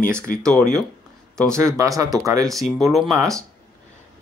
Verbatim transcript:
mi escritorio. Entonces vas a tocar el símbolo más